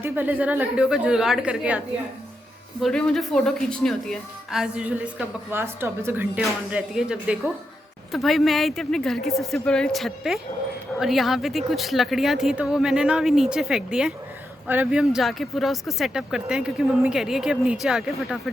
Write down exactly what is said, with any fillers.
पहले ज़रा लकड़ियों का जुगाड़ करके आती हूँ। बोल रही हूँ मुझे फ़ोटो खींचनी होती है। एज़ यूजुअल इसका बकवास चौबीसों घंटे ऑन रहती है जब देखो। तो भाई मैं आई थी अपने घर की सबसे ऊपर वाली छत पे और यहाँ पे थी कुछ लकड़ियाँ थी तो वो मैंने ना अभी नीचे फेंक दी है और अभी हम जाके पूरा उसको सेटअप करते हैं क्योंकि मम्मी कह रही है कि अब नीचे आके फटाफट